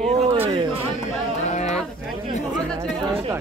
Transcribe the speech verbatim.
Oy.